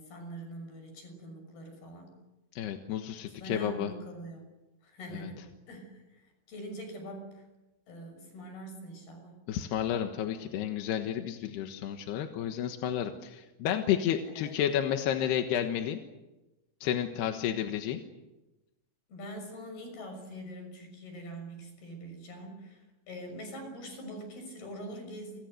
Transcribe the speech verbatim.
İnsanların böyle çılgınlıkları falan. Evet, muzlu sütlü Ufana kebabı. mı kalıyor? Evet. Gelince kebap e, ısmarlarsın inşallah. Ismarlarım tabii ki de, en güzel yeri biz biliyoruz sonuç olarak. O yüzden ısmarlarım. Ben peki Evet. Türkiye'den mesela nereye gelmeliyim? Senin tavsiye edebileceğin? Ben sana neyi tavsiye ederim Türkiye'de gelmek isteyebileceğin? E, mesela Bursa, Balıkesir oraları gezdik